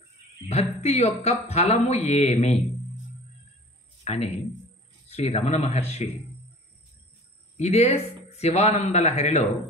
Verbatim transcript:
భక్తి యొక్క ఫలము ఏమి అని శ్రీ రమణ మహర్షి ఇదే శివానంద లహరిలో